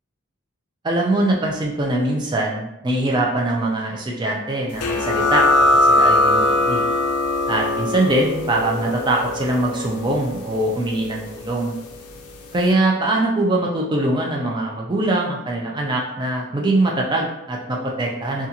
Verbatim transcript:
Alam mo, napansin ko na minsan, nahihirapan ng mga estudyante na magsalita kapag sila ay naiinggit. At minsan din, parang natatakot silang magsumbong o humingi ng tulong. Kaya paano po ba matutulungan ng mga magulang ang kanilang anak na maging matatag at maprotektahan